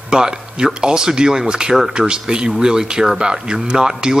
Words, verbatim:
but you're also dealing with characters that you really care about. You're not dealing